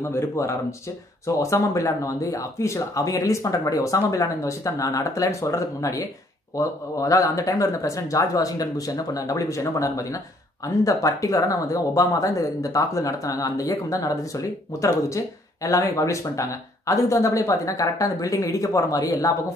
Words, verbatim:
வெறுப்பு வர ஆரம்பிச்சிச்சு. ஸோ ஒசாமா பின் லாடன் வந்து அஃபீஷியல் அவங்க ரிலீஸ் பண்ணுற முன்னாடி ஒசாமா பின் லாடன் இந்த விஷயத்தை நான் நடத்தலைன்னு சொல்றதுக்கு முன்னாடியே, அதாவது அந்த டைம்ல இருந்த பிரசிடென்ட் ஜார்ஜ் வாஷிங்டன் புஷ் என்ன பண்ண டபிள்யூ புஷ் என்ன பண்ணாருன்னு பார்த்தீங்கன்னா, அந்த பர்டிகுலராக நான் வந்து ஒபாமா தான் இந்த இந்த தாக்குதல் நடத்தினாங்க, அந்த இயக்கம் தான் நடந்துன்னு சொல்லி முத்திர குதிச்சு எல்லாமே பப்ளிஷ் பண்ணிட்டாங்க. அதுக்கு தகுந்தபடியே பார்த்தீங்கன்னா கரெக்டாக அந்த பில்டிங் இடிக்க போகிற மாதிரி எல்லா பக்கம்